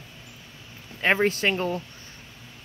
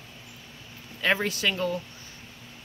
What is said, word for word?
every single